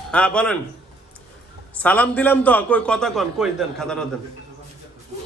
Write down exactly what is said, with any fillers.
হ্যাঁ বলেন। সালাম দিলাম তো, কই কথা কন, কই দেন খাতাটা দেন।